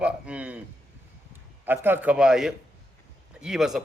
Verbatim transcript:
atakabaye yibaza